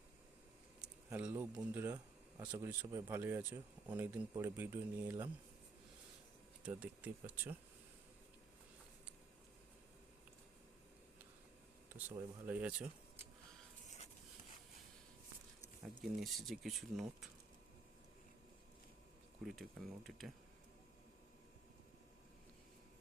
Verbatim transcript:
Hello বন্ধুরা, আশা করি সবাই ভালোই আছো। অনেকদিন পরে ভিডিও নিয়ে এলাম, যা দেখতেই পাচ্ছ। তো সবাই ভালোই আছো। আজকে নিয়ে এসেছি কিছু নোট, কুড়ি টাকার নোট। এটা